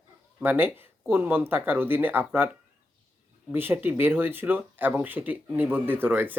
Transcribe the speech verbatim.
মানে কোন মন্তাকার অধীনে আপনার বিষয়টি বের হয়েছিল এবং সেটি নিবন্ধিত রয়েছে।